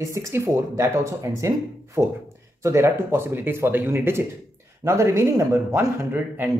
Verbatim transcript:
is sixty-four, that also ends in four. So there are two possibilities for the unit digit. Now the remaining number one hundred